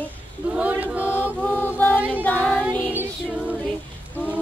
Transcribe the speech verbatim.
ঘুরবো ভুবন গানের সুরে।